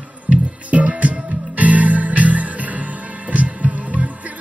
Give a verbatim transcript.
(no speech)